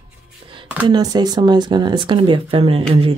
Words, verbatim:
Didn't I say somebody's gonna, it's gonna be a feminine energy